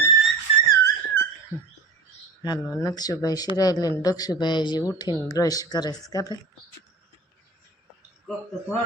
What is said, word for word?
હાલો નકશુભાઈ સિરાઈ લઈને દક્ષુભાઈ હજી ઉઠીને બ્રશ કરે છે કા ભાઈ